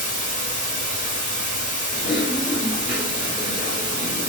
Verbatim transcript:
(no speech)